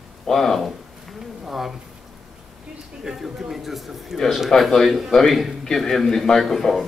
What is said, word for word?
Wow. Um, if you'll give me just a few Yes, in fact, I, let me give him the microphone.